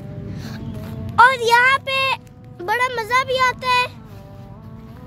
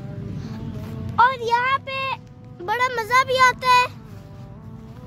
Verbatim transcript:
और यहाँ पे बड़ा मजा भी आता है।